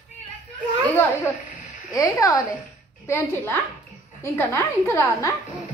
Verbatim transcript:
ఇగో ఇగో ఏం కావాలి పెన్సిలా ఇంకానా ఇంకా కావాలన్నా